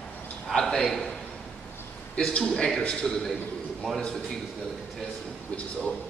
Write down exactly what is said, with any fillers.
I think it's two anchors to the neighborhood. One is Fertitta's Delicatessen, which is